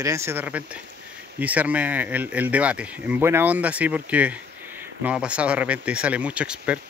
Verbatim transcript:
diferencias de repente y se arme el, el debate en buena onda, sí, porque nos ha pasado de repente y sale mucho experto